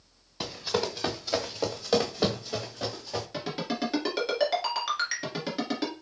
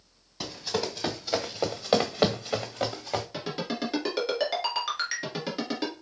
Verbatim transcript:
(no speech)